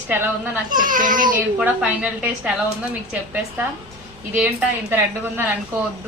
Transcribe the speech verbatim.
ఎలా ఉందో నాకు చెప్పండి. నేను కూడా ఫైనల్ టేస్ట్ ఎలా ఉందో మీకు చెప్పేస్తా. ఇదేంటా ఇంత రెడ్గా ఉందని అనుకోవద్దు.